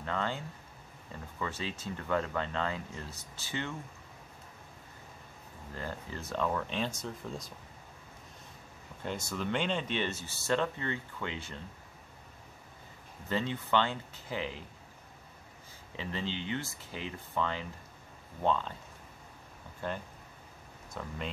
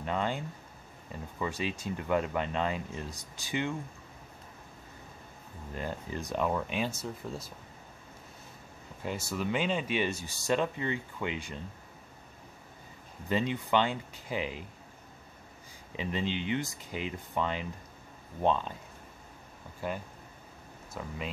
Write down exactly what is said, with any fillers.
nine. And of course eighteen divided by nine is two. That is our answer for this one. Okay, so the main idea is you set up your equation, then you find k, and then you use k to find y. Okay, that's our main